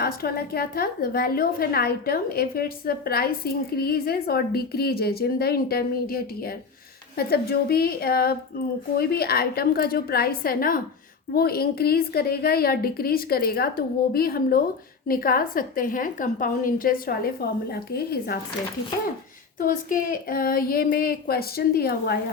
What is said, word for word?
Last वाला क्या था, the value of an item if it's price increases और decreases in the intermediate year. मतलब जो भी आ, कोई भी आइटम का जो प्राइस है ना वो इंक्रीज़ करेगा या डिक्रीज करेगा तो वो भी हम लोग निकाल सकते हैं कंपाउंड इंटरेस्ट वाले फॉर्मूला के हिसाब से। ठीक है, तो उसके आ, ये में क्वेश्चन दिया हुआ है।